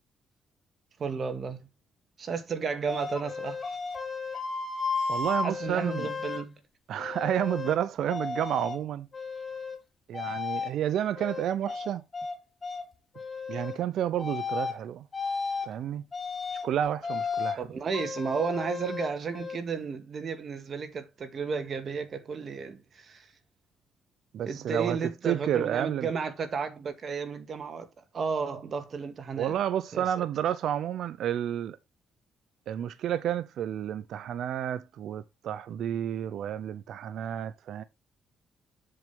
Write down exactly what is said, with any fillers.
فل والله. مش عايز ترجع الجامعة تاني صراحة؟ والله حاسس بص ان احنا ايام مغفل. ايام الدراسه وايام الجامعه عموما، يعني هي زي ما كانت ايام وحشه، يعني كان فيها برضو ذكريات حلوه. فاهمني؟ مش كلها وحشه ومش كلها طب حلوه. نايس، ما هو انا عايز ارجع عشان كده، ان الدنيا بالنسبة لي كانت تجربة ايجابية ككل يعني. بس انت لو ايه اللي انت فاكره هتفتكر من ايام ايام الج- الجامعة كانت عاجبك ايام الجامعة وقتها؟ اه، ضغط الامتحانات. والله بص يا انا من ساتر. الدراسه عموما ال- المشكله كانت في الامتحانات والتحضير وايام الامتحانات. فاهم؟